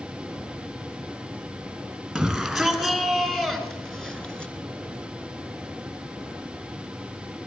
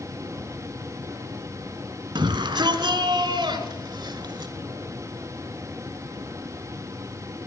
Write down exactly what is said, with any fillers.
Come on!